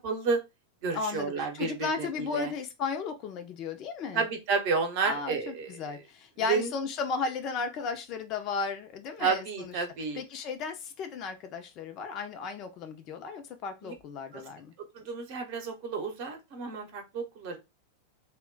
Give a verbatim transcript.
kapalı Anladım. görüşüyorlar Çocuklar tabii bu arada birbirleriyle. İspanyol okuluna gidiyor, değil mi? Tabii, tabii, onlar, A, çok güzel. eee, Yani, benim sonuçta mahalleden arkadaşları da var, değil mi Tabii, sonuçta? tabii. Peki şeyden, siteden arkadaşları var. Aynı aynı okula mı gidiyorlar yoksa farklı okullardalar mı? Oturduğumuz yer biraz okula uzak. Tamamen farklı okullar